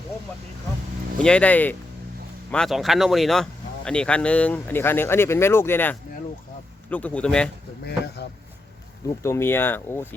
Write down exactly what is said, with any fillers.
โอ้สวัสดีครับคุณยายได้มาสองคันน้องบุรีเนาะอันนี้คันหนึ่งอันนี้คันหนึ่งอันนี้เป็นแม่ลูกด้วยเนี่ยแม่ลูกครับลูกตัวผู้ตัวแม่ตัวแม่ครับลูกตัวเมียโอ้